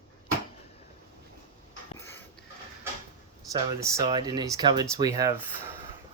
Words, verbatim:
So over this side in these cupboards we have